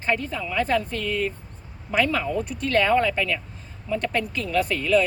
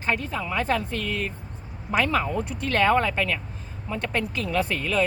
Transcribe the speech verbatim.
ใครที่สั่งไม้แฟนซีไม้เหมาชุดที่แล้วอะไรไปเนี่ยมันจะเป็นกิ่งละสีเลย